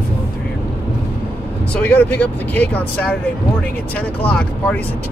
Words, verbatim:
flowing through here. So we go to pick up the cake on Saturday morning at ten o'clock. The party's at